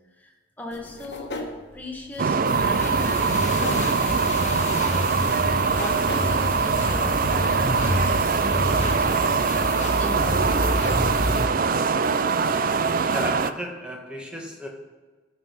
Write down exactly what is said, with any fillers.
Also, precious metals were always discovered in the past. Yeah, another uh, precious uh,